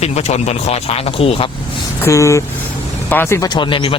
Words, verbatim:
สิ้นพระชนม์บนคอช้างทั้งคู่ครับคือตอนสิ้นพระชนม์เนี่ยมี